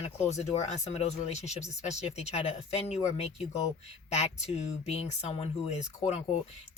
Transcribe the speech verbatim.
to close the door on some of those relationships, especially if they try to offend you or make you go back to being someone who is quote unquote